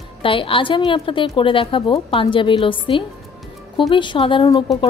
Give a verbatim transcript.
তাই আজ আমি আপনাদের করে দেখাবো পাঞ্জাবি লস্যি। খুবই সাধারণ উপকরণ